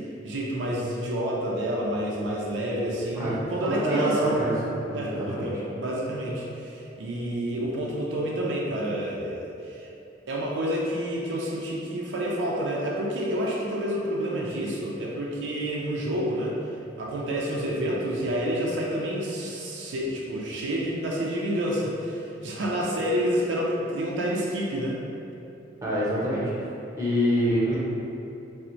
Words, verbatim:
jeito mais idiota dela, mais, mais leve, assim, ah, quando ela é criança. É, basicamente. basicamente. E o ponto do Tommy também, cara, é uma coisa que, que eu senti que faria falta, né? É porque eu acho que talvez o problema disso é porque no jogo, né, acontecem os eventos e a Ellie já sai também tipo, cheia da sede de vingança. Já na série eles esperam ter um time skip, né? Ah, exatamente. E